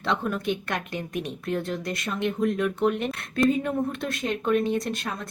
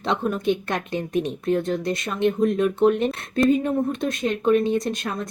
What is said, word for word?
তখনও কেক কাটলেন তিনি, প্রিয়জনদের সঙ্গে হুল্লোড় করলেন, বিভিন্ন মুহূর্ত শেয়ার করে নিয়েছেন সামাজিক